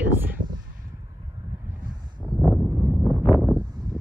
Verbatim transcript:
is.